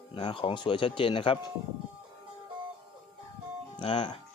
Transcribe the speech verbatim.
นะของสวยชัดเจนนะครับนะ